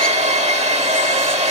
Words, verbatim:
(no speech)